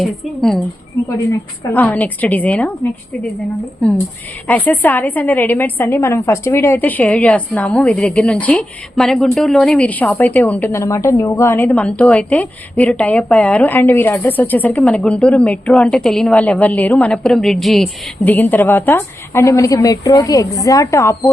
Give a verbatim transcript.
ఇంకోటి next colour next design next design అండి. SS saris and readymades అండి. మనం ఫస్ట్ వీడియో అయితే షేర్ చేస్తున్నాము వీరి దగ్గర నుంచి. మన గుంటూరులోనే వీరి షాప్ అయితే ఉంటుంది అనమాట. న్యూగా అనేది మనతో అయితే వీరు టైఅప్ అయ్యారు. అండ్ వీరి అడ్రస్ వచ్చేసరికి మన గుంటూరు మెట్రో అంటే తెలియని వాళ్ళు ఎవరు లేరు. మనపురం బ్రిడ్జి దిగిన తర్వాత అండ్ మనకి మెట్రోకి ఎగ్జాక్ట్ ఆపోజిట్